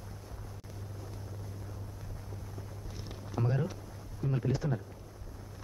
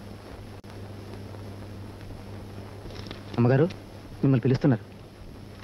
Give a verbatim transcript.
అమ్మగారు మిమ్మల్ని పిలుస్తున్నారు.